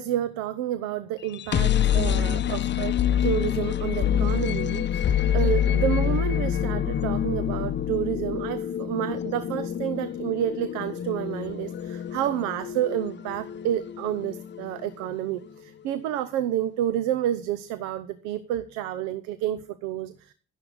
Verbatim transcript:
You're talking about the impact uh, of uh, tourism on the economy. Uh, the moment we started talking about tourism, I f- my, the first thing that immediately comes to my mind is how massive impact i- on this uh, economy. People often think tourism is just about the people traveling, clicking photos,